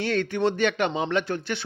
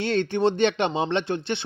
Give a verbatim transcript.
নিয়ে ইতিমধ্যে একটা মামলা চলছে